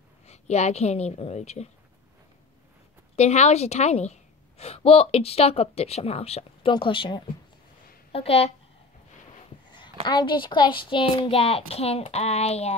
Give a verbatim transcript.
Yeah, I can't even reach it. Then how is it tiny? Well, it's stuck up there somehow, so don't question it. Okay. I'm just questioning that, can I... Uh